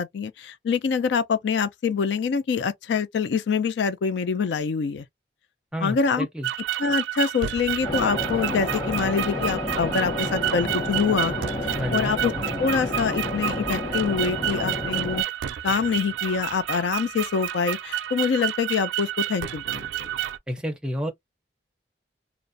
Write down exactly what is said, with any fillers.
जाती हैं। लेकिन अगर आप अपने आप से बोलेंगे ना कि अच्छा है चल इसमें भी शायद कोई मेरी भलाई हुई है। हाँ, अगर आप एग्ज़ैक्टली। इतना अच्छा सोच लेंगे तो आपको जैसे कि मान लीजिए कि आप अगर आपके साथ कल कुछ हुआ हाँ और आप जी। उसमें थोड़ा-सा इतने इफ़ेक्टिव हुए कि आपने वो काम नहीं किया, आप आराम से सो पाए, तो मुझे लगता है कि आपको उसको थैंक यू बोलना चाहिए। एग्ज़ैक्टली और